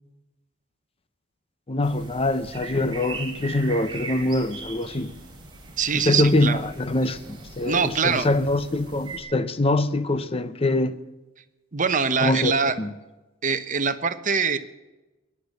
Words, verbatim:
una jornada de ensayo y error, incluso en laboratorios más modernos, algo así. Sí, ¿Usted sí, qué sí, opina, claro. Ernesto? ¿Usted, no, usted claro. es agnóstico? ¿Usted es agnóstico? ¿Usted en qué? Bueno, en la, en la, eh, en la parte